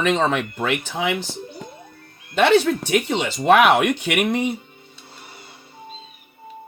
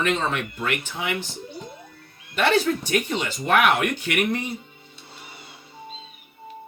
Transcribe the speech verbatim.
Or my break times? That is ridiculous. Wow, are you kidding me?